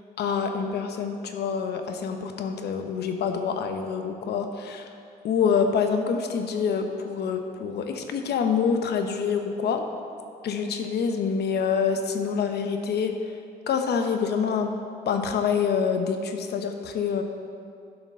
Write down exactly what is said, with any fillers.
à une personne, tu vois, heu, assez importante, heu, où j'ai pas droit à l'erreur ou quoi. Ou, heu, par exemple, comme je t'ai dit, heu, pour, heu, pour expliquer un mot, traduire ou quoi, je l'utilise, mais heu, sinon la vérité, quand ça arrive vraiment à un un travail, heu, d'études, c'est-à-dire très, heu